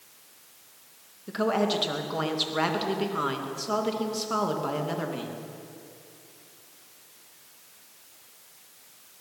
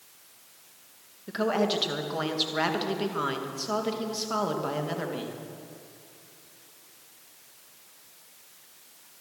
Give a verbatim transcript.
The coadjutor glanced rapidly behind and saw that he was followed by another man.